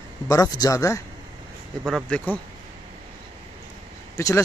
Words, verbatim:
बर्फ ज़्यादा है। ये बर्फ देखो, पिछले